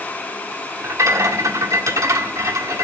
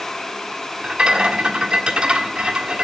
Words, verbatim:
(no speech)